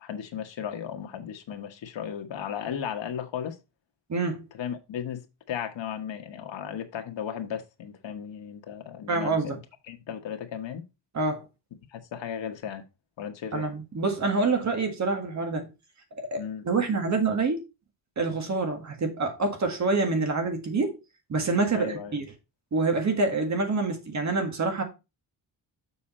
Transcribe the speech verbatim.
محدش يمشي رأيه او محدش ما يمشيش رأيه، يبقى على الاقل على الاقل خالص امم انت فاهم البيزنس بتاعك نوعا ما يعني، او على الاقل بتاعك انت واحد بس يعني، انت فاهم يعني انت فاهم الجماعه اللي قصدك. بتاعك انت وثلاثه كمان. اه حاسس حاجه غلسه يعني، ولا انت شايف ايه؟ انا بص، انا هقول لك رايي بصراحه في الحوار ده. امم لو احنا عددنا قليل الخساره هتبقى اكتر شويه من العدد الكبير، بس المكسب هيبقى ايوه ايوه. كبير، وهيبقى في تا- دماغنا مست... يعني انا بصراحه